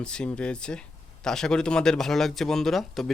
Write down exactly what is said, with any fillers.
সিম রয়েছে। তো আশা করি তোমাদের ভালো লাগছে বন্ধুরা। তো